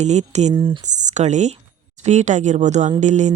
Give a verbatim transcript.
ಇಲ್ಲಿ ತಿನ್ಸ್ಕೊಳ್ಳಿ. ಸ್ವೀಟ್ ಆಗಿರ್ಬೋದು, ಅಂಗಡಿಲಿ